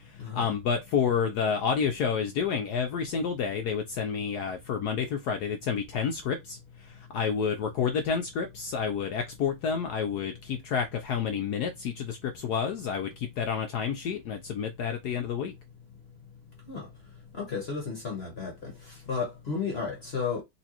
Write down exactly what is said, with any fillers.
Um, but for the audio show I was doing, every single day they would send me, uh, for Monday through Friday, they'd send me ten scripts. I would record the ten scripts, I would export them, I would keep track of how many minutes each of the scripts was, I would keep that on a timesheet, and I'd submit that at the end of the week. Huh. Okay, so it doesn't sound that bad then. But let me, alright, so